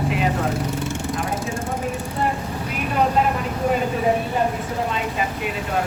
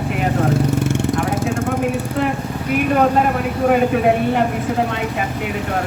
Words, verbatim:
ചെയ്യാന്ന് പറഞ്ഞു. അവിടെ ചെന്നപ്പോൾ മിനിസ്റ്റർ വീണ്ടും ഒന്നര മണിക്കൂർ എടുത്ത് ഇതെല്ലാം വിശദമായി ചർച്ച ചെയ്തിട്ട് പറഞ്ഞു